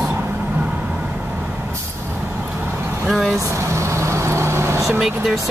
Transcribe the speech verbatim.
Anyways, should make it there soon.